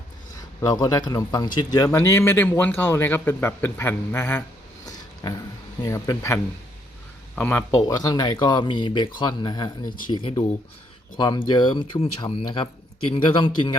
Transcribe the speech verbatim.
เราก็ได้ขนมปังชีสเยิ้มอันนี้ไม่ได้ม้วนเข้าเลยครับเป็นแบบเป็นแผ่นนะฮะอ่านี่ครับเป็นแผ่นเอามาโปะแล้วข้างในก็มีเบคอนนะฮะนี่ฉีกให้ดูความเยิ้มชุ่มฉ่ำนะครับกินก็ต้องกินกัน